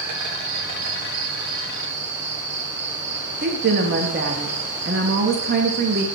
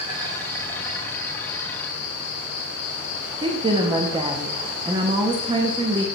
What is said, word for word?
It's been a month at it, and I'm always kind of relieved